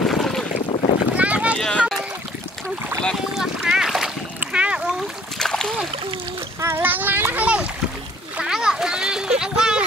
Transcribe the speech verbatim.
Lần này nó lên. Cá gọi là